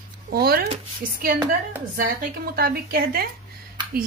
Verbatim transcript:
और इसके अंदर जायके के मुताबिक कह दें